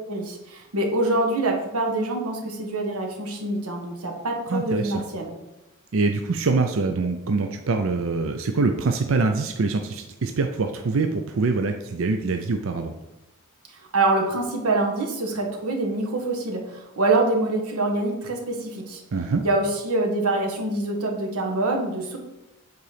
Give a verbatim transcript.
Oui, mais aujourd'hui, la plupart des gens pensent que c'est dû à des réactions chimiques, hein, donc il y a pas de preuve de vie Intéressant. martienne. Et du coup, sur Mars, voilà, donc, comme dont tu parles, euh, c'est quoi le principal indice que les scientifiques espèrent pouvoir trouver pour prouver voilà, qu'il y a eu de la vie auparavant? Alors le principal indice, ce serait de trouver des microfossiles ou alors des molécules organiques très spécifiques. Il y a Mhm. aussi euh, des variations d'isotopes de carbone ou de